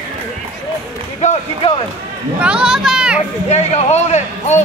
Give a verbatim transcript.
Keep going, keep going. Roll over. There you go, hold it. Hold